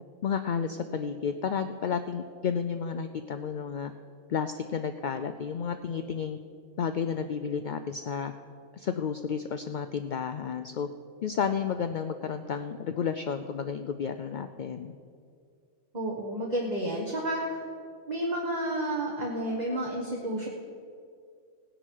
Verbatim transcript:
mga kalat sa paligid paragi parating gano'n yung mga nakikita mo ng mga plastic na nagkalat, eh, yung mga tingi-tinging bagay na nabibili natin sa sa groceries or sa mga tindahan. So, yun sana yung magandang magkaroon ng regulasyon kumbaga yung gobyerno natin. Oo, maganda 'yan. Tsaka may mga ano, eh, may mga institution